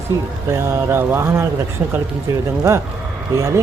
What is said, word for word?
వాహనాలకు రక్షణ కల్పించే విధంగా చేయాలి.